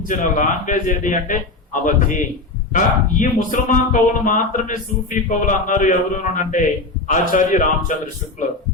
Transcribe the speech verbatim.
ఇచ్చిన లాంగ్వేజ్ ఏది అంటే అవధి. ఈ ముసల్మాన్ కవులు మాత్రమే సూఫీ కవులు అన్నారు ఎవరు అంటే ఆచార్య రామచంద్ర శుక్ల.